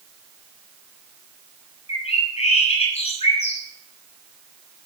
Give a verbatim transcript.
(no speech)